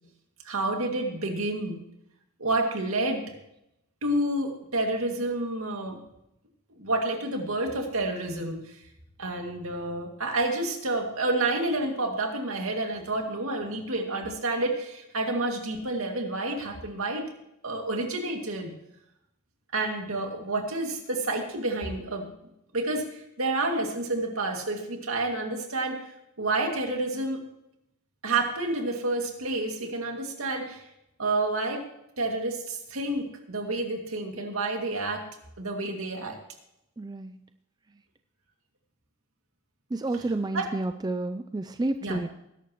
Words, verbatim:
How did it begin? What led to terrorism? Uh, what led to the birth of terrorism? And uh, I, I just, uh, uh, nine eleven popped up in my head, and I thought, no, I need to understand it at a much deeper level, why it happened, why it uh, originated, and uh, what is the psyche behind, uh, because there are lessons in the past. So if we try and understand why terrorism happened in the first place, we can understand uh, why terrorists think the way they think and why they act the way they act. Right, right. This also reminds me But of the, the slave trade. yeah,